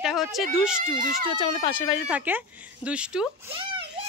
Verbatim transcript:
এটা হচ্ছে দুষ্টু দুষ্টু হচ্ছে আমাদের পাশের বাড়িতে থাকে দুষ্টু